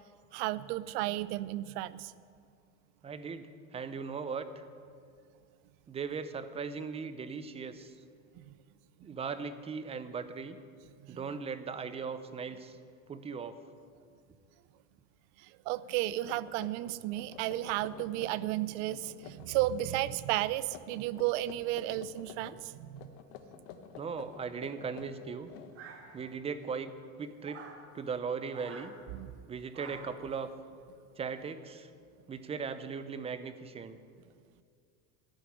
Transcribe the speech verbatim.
have to try them in France. I did, and you know what? They were surprisingly delicious, garlicky and buttery. Don't let the idea of snails put you off. Okay, you have convinced me. I will have to be adventurous. So, besides Paris, did you go anywhere else in France? No, I didn't convince you. We did a quick, quick trip to the Loire Valley, visited a couple of chateks, which were absolutely magnificent.